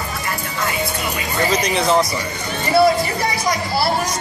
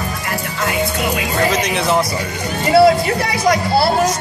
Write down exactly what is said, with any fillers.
Everything is awesome. You know, if you guys like all